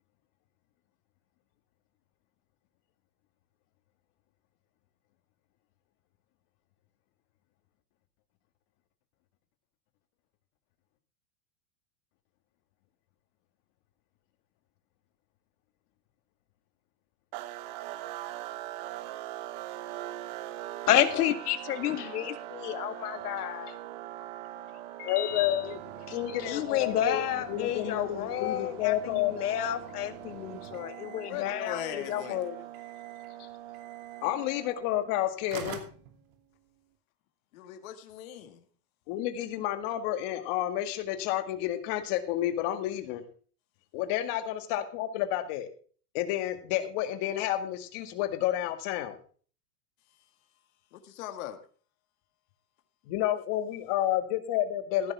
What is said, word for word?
Auntie Nisha, you missed me. Oh my God. You went down in your room after you left Auntie Nisha. It went down in your room. I'm leaving Clubhouse, Kevin. You leave? What you mean? I'm gonna give you my number and uh, make sure that y'all can get in contact with me. But I'm leaving. Well, they're not gonna stop talking about that, and then that what, and then have an excuse what to go downtown. What you talking about? You know when we uh just had that. that